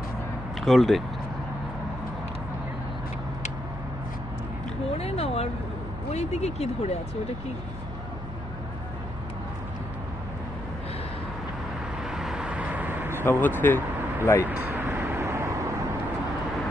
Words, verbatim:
Hold it. ধরে নাও আর ওই দিকে কি ধরে আছে ওটা কি সব হচ্ছে লাইট